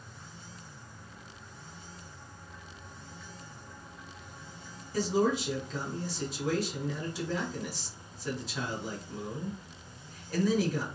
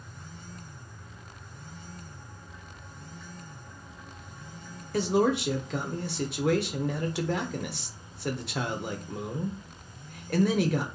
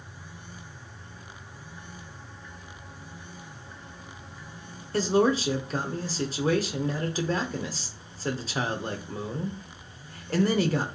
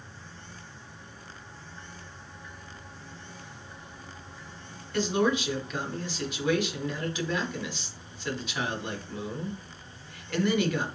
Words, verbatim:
"His lordship got me a situation at a tobacconist's," said the childlike moon. "And then he got